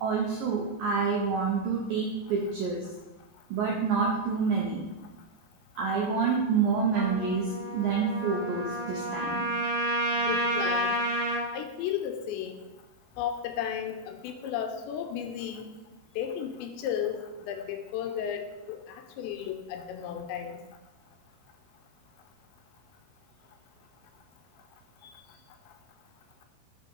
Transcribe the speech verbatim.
Also, I want to take pictures, but not too many. I want more memories than photos this time. Good plan. I feel the same. Half the time, uh, people are so busy taking pictures that they forget to actually look at the mountains.